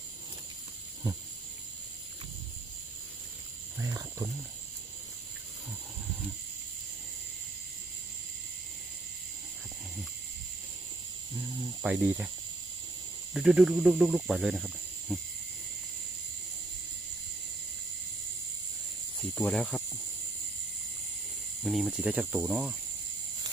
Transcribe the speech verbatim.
ไม่ครับตุนไปดีแท้ดุกดุกดุกดุกดุกดุกไปเลยนะครับสี่ตัวแล้วครับวันนี้มันจีได้จากตัวเนาะ